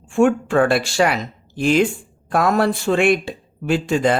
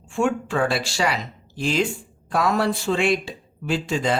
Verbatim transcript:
Food production is commensurate with the